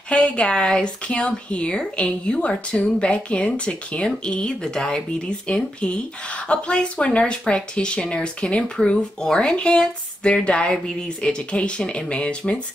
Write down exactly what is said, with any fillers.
Hey guys, Kim here, and you are tuned back into Kim E, the Diabetes N P, a place where nurse practitioners can improve or enhance their diabetes education and management